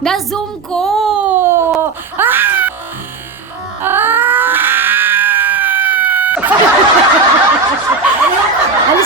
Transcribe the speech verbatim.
Na-zoom ko! Ah! Ah!